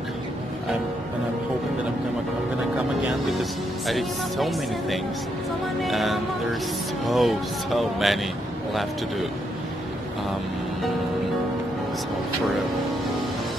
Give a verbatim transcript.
I'm, and I'm hoping that I'm gonna, I'm gonna come again because I did so many things and there's so, so many left to do. Um, so for a